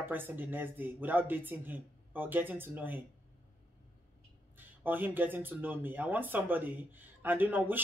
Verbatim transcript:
person the next day without dating him or getting to know him, or him getting to know me. I want somebody, and you know, which